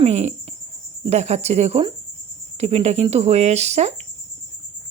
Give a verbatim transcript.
আমি দেখাচ্ছি, দেখুন টিফিনটা কিন্তু হয়ে এসছে।